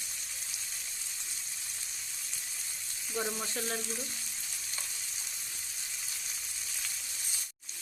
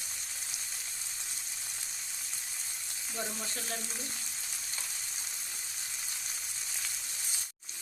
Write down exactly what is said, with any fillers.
গরম মশলার গুঁড়ো,